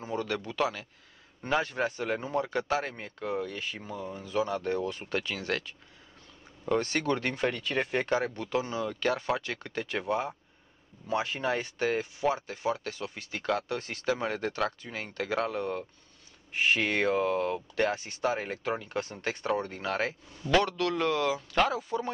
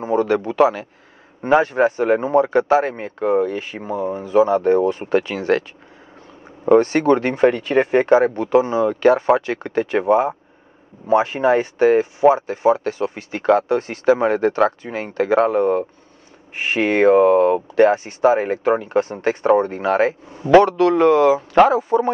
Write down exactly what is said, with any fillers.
numărul de butoane. N-aș vrea să le număr, că tare mie că ieșim în zona de o sută cincizeci. Sigur, din fericire, fiecare buton chiar face câte ceva. Mașina este foarte, foarte sofisticată. Sistemele de tracțiune integrală și de asistare electronică sunt extraordinare. Bordul are o formă